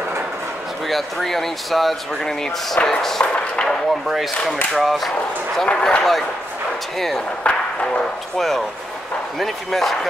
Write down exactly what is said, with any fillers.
So we got three on each side, so we're gonna need six. We have one brace coming across. So I'm gonna grab like ten or twelve. And then if you mess a